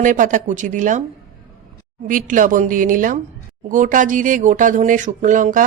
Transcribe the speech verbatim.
ধনে পাতা কুচি দিলাম, বিট লবণ দিয়ে নিলাম, গোটা জিরে, গোটা ধনে, শুকনো লঙ্কা